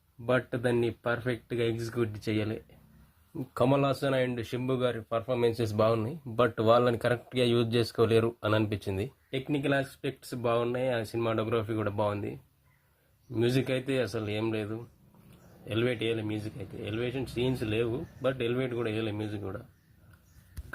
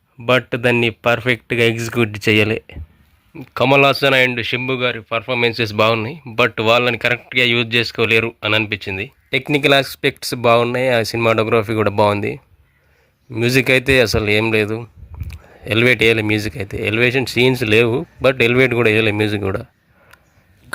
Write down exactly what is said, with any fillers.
But దాన్ని పర్ఫెక్ట్గా execute చేయాలి. కమల్ హాసన్ అండ్ శంభు గారి పర్ఫార్మెన్సెస్ బాగున్నాయి, బట్ వాళ్ళని కరెక్ట్గా యూజ్ చేసుకోలేరు అని అనిపించింది. టెక్నికల్ ఆస్పెక్ట్స్ బాగున్నాయి, ఆ సినిమాటోగ్రఫీ కూడా బాగుంది. మ్యూజిక్ అయితే అసలు ఏం లేదు, ఎలివేట్ వేయలే మ్యూజిక్ అయితే. ఎలివేషన్ సీన్స్ లేవు, బట్ ఎలివేట్ కూడా వేయలే మ్యూజిక్ కూడా.